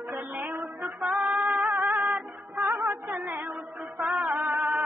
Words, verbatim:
चले उस पार, हाँ चले उस पार।